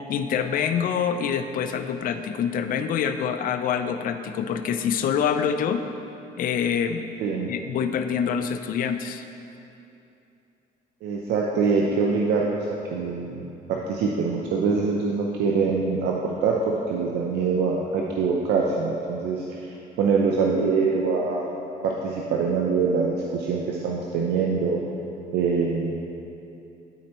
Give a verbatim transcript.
intervengo y después algo práctico, intervengo y hago, hago algo práctico, porque si solo hablo yo, eh, Sí, voy perdiendo a los estudiantes. exacto, y hay que obligarlos a que participen. Muchas veces ellos no quieren aportar porque les da miedo a, a equivocarse. Entonces, ponerlos a leer o a participar en algo de la discusión que estamos teniendo. eh,